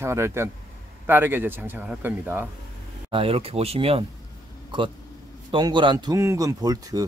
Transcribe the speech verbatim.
장착을 할 땐 빠르게 이제 장착을 할 겁니다. 아, 이렇게 보시면 그 동그란 둥근 볼트